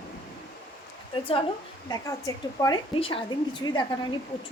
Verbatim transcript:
তো চলো দেখা হচ্ছে একটু পরে। সারাদিন কিছুই দেখানো হয়নি, প্রচুর